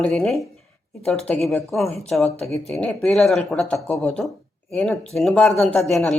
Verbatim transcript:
ಮಾಡಿದ್ದೀನಿ. ತೊಟ್ಟು ತೆಗಿಬೇಕು, ಹೆಚ್ಚವಾಗಿ ತೆಗಿತೀನಿ. ಪೀಲರಲ್ಲಿ ಕೂಡ ತಕ್ಕೋಬೋದು, ಏನು ತಿನ್ನಬಾರ್ದಂಥದ್ದೇನಲ್ಲ.